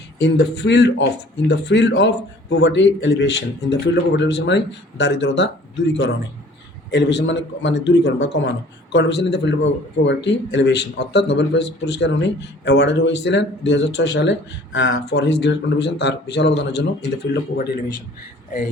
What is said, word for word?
in the field of in the field of poverty elevation in the field of poverty elevation মানে দারিদ্রতা দূরীকরণে elevation মানে মানে দূরীকরণ বা কমানো contribution in the field of poverty elevation অর্থাৎ Nobel পুরস্কার উনি অ্যাওয়ার্ডেড হয়েছিলেন দুই হাজার ছয় সালে ফর হিজ গ্রেট কন্ট্রিবিউশন তার বিশাল অবদানের জন্য in the field of poverty elevation